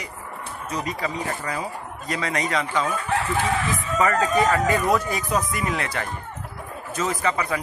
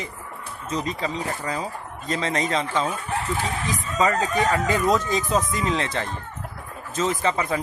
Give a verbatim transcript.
जो भी कमी रख रहे हो ये मैं नहीं जानता हूँ, क्योंकि इस बर्ड के अंडे रोज़ एक सौ अस्सी मिलने चाहिए, जो इसका परसेंट